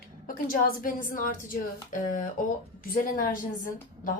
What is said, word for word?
Bakın cazibenizin artacağı, e, o güzel enerjinizin daha